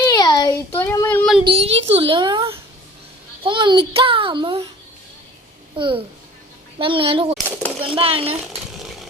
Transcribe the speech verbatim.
ไอ้ตัวนี้มันมันดีที่สุดแล้วนะเพราะมันมีกล้ามอะเออแป๊บนึงนะทุกคนดูกันบ้างนะ